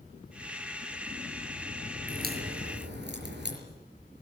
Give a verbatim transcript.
(no speech)